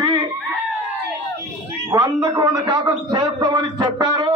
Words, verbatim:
వందకు వంద శాతం చేస్తామని చెప్పారు.